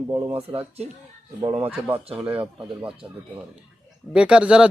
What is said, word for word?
বড় মাছ রাখছি, বড় মাছের বাচ্চা হলে আপনাদের বাচ্চা দিতে পারবে। বেকার যারা